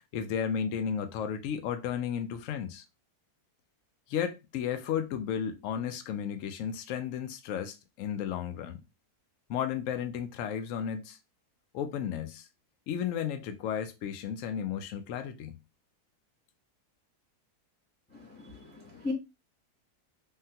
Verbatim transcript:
if they are maintaining authority or turning into friends. Yet, the effort to build honest communication strengthens trust in the long run. Modern parenting thrives on its openness, even when it requires patience and emotional clarity.